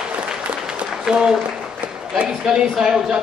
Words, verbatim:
So, lagi sekali saya ucap